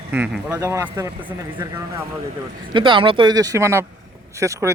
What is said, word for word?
ওরা যেমন আসতে পারতেছে না ভিসার কারণে, আমরা যেতে পারতেছি। কিন্তু আমরা তো এই যে সীমানা শেষ করে